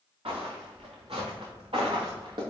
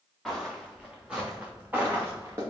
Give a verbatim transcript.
(no speech)